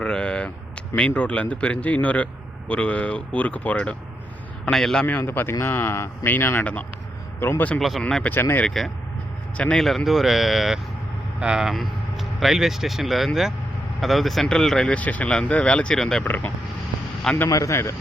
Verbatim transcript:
ஒரு மெயின் ரோட்லேருந்து பிரிஞ்சு இன்னொரு ஒரு ஊருக்கு போகிற இடம். ஆனால் எல்லாமே வந்து பார்த்திங்கன்னா மெயினான இடம் தான். ரொம்ப சிம்பிளாக சொல்லணும்னா இப்போ சென்னை இருக்குது. சென்னையிலேருந்து ஒரு ரயில்வே ஸ்டேஷன்லேருந்து, அதாவது சென்ட்ரல் ரயில்வே ஸ்டேஷனில் வந்து வேளச்சேரி வந்தால் எப்படி இருக்கும், அந்த மாதிரி தான் இது.